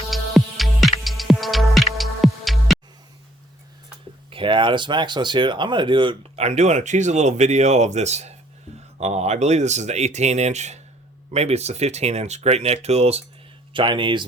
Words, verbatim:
Caddis Maximus here. I'm gonna do. I'm doing a cheesy little video of this. Uh, I believe this is the eighteen inch, maybe it's the fifteen inch Great Neck Tools Chinese